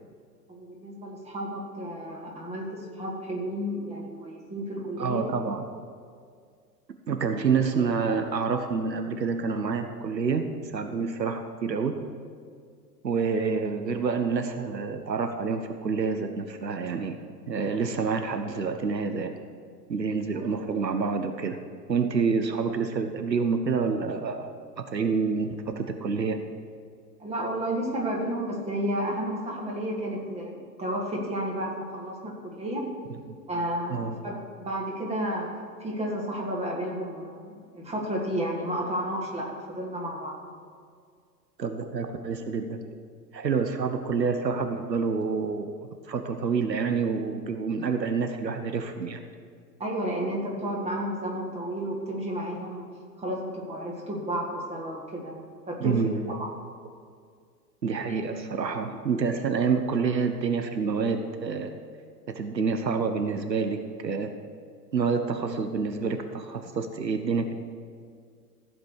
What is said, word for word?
طب وبالنسبة لأصحابك آه، عملت صحاب حلوين يعني كويسين في اه الكلية؟ طبعا. وكان في ناس ما اعرفهم من قبل كده كانوا معايا في الكليه، ساعدوني الصراحه كتير قوي. وغير بقى الناس اللي اتعرف عليهم في الكليه ذات نفسها يعني، آه، لسه معايا لحد وقتنا هذا يعني، بننزل وبنخرج مع بعض وكده. وانتي صحابك لسه بتقابليهم وكده ولا قاطعين من فتره الكليه؟ لا والله لسه بقابلهم، بس هي أهم صاحبة ليا كانت توفت يعني بعد ما خلصنا الكلية. آه اه. فبعد كده في كذا صاحبة بقابلهم الفترة دي، يعني ما قطعناش، لا فضلنا مع بعض. طب ده حاجة كويسة جدا. حلو أصحاب الكلية الصراحة بيفضلوا فترة طويلة يعني، وبيبقوا من أجدع الناس اللي الواحد يعرفهم يعني. ايوه، لان انت بتقعد معاهم زمن طويل وبتمشي معاهم، خلاص بتبقوا عرفتوا ببعض سوا وكده، فبتفرق طبعا. أمم، دي حقيقة الصراحة. أنت أصلا أيام الكلية الدنيا في المواد، آه، كانت الدنيا صعبة بالنسبة لك؟ آه، مواد التخصص بالنسبة لك تخصصت إيه؟ الدنيا كانت